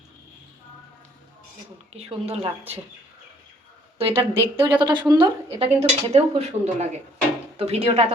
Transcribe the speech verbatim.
দেখুন কি সুন্দর লাগছে। তো এটা দেখতেও যতটা সুন্দর, এটা কিন্তু খেতেও খুব সুন্দর লাগে। তো ভিডিওটা